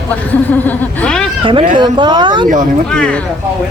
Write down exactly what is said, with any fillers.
ให้มันถือก่อน